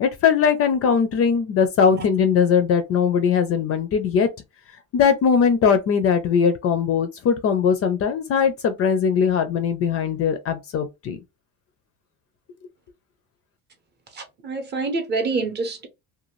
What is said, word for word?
It felt like encountering the South Indian desert that nobody has invented yet. That moment taught me that weird combos, food combos sometimes hide surprisingly harmony behind their absurdity. I find it very interesting.